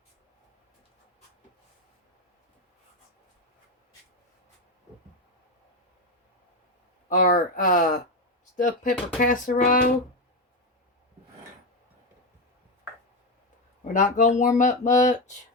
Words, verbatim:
Our uh, stuffed pepper casserole. We're not going to warm up much.